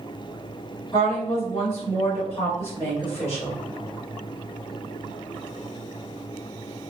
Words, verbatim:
Harley was once more the pompous bank official.